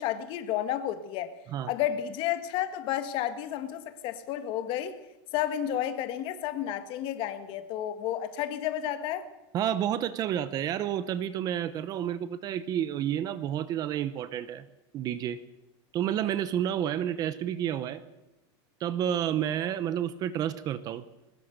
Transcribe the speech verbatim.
शादी की रौनक होती है। हाँ। अगर डीजे अच्छा है तो बस शादी समझो सक्सेसफुल हो गई, सब एंजॉय करेंगे, सब नाचेंगे गाएंगे। तो वो अच्छा डीजे बजाता है। हाँ बहुत अच्छा बजाता है यार वो, तभी तो मैं कर रहा हूँ। मेरे को पता है कि ये ना बहुत ही ज़्यादा इम्पोर्टेंट है डीजे। तो मतलब मैंने सुना हुआ है, मैंने टेस्ट भी किया हुआ है, तब अ, मैं मतलब उस पर ट्रस्ट करता हूँ।